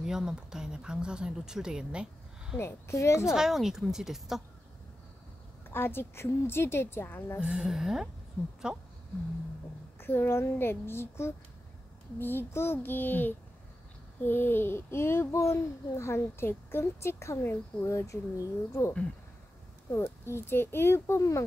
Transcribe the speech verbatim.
위험한 폭탄이네. 방사선에 노출되겠네. 네, 그래서 그럼 사용이 금지됐어? 아직 금지되지 않았어요. 에? 진짜? 음. 그런데 미국 미국이 음. 이 일본한테 끔찍함을 보여준 이유로 음. 또 이제 일본만